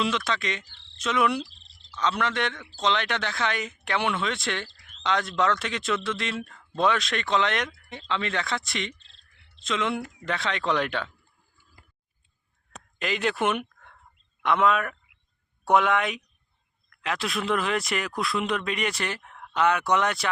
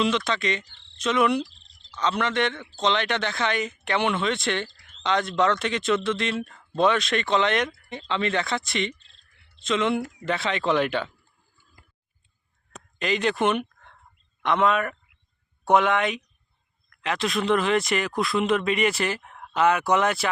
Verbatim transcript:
সুন্দর থাকে। চলুন আপনাদের কলাইটা দেখাই কেমন হয়েছে। আজ বারো থেকে চোদ্দো দিন বয়স সেই কলাইয়ের আমি দেখাচ্ছি। চলুন দেখাই কলাইটা। এই দেখুন আমার কলাই এত সুন্দর হয়েছে, খুব সুন্দর বেরিয়েছে। আর কলাই